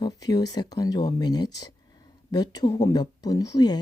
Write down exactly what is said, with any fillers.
a few seconds or minutes, 몇 초 혹은 몇 분 후에